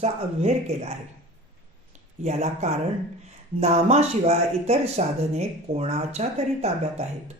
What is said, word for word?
चा अव्हेर केला आहे. याला कारण नामाशिवाय इतर साधने कोणाच्या तरी ताब्यात आहेत.